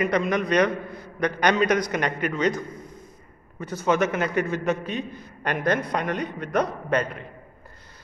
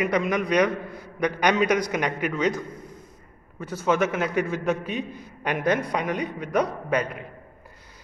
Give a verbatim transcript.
terminal where that ammeter is connected with, which is further connected with the key, and then finally with the battery.